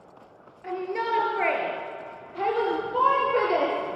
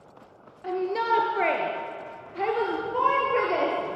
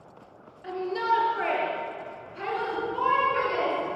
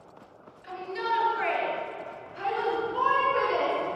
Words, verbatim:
I'm not afraid. I was born for this.